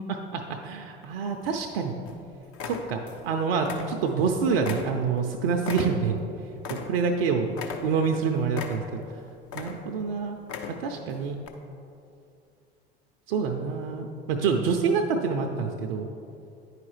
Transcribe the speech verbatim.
ああ、確かに。そっか。あの、まあ、ちょっと母数がね、あの、少なすぎるんで、これだけを鵜呑みにするのもあれだったんですけど。なるほどな。まあ、確かに、そうだな。まあ、ちょっと女性だったっていうのもあったんですけど、